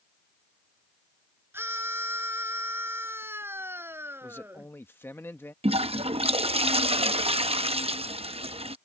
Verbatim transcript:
Was it only feminine?